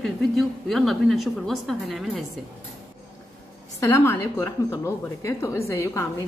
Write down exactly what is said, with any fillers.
في الفيديو ويلا بينا نشوف الوصفه هنعملها ازاي. السلام عليكم ورحمه الله وبركاته. ازيكم عاملين